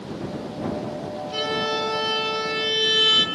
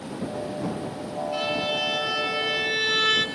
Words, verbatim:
(no speech)